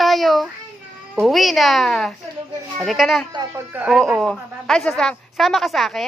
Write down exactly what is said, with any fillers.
tayo. Uwi na. Halika na. Oo. Ay, sasama, sama ka sa akin?